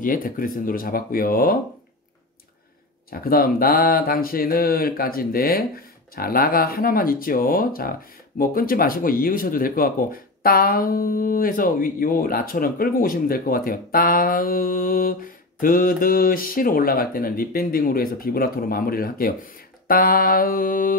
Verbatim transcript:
이게 데크리센도로 잡았고요. 자, 그 다음 나 당신을 까지인데, 자, 라가 하나만 있죠. 자, 뭐 끊지 마시고 이으셔도 될 것 같고, 따으에서 요 라처럼 끌고 오시면 될 것 같아요. 따으, 드드, 시로 올라갈 때는 립밴딩으로 해서 비브라토로 마무리를 할게요. 따으